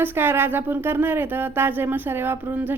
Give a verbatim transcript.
नमस्कार, आज आपण करणार आहे तर ताजे मसाले वापरून